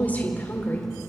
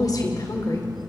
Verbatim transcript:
always feed the hungry.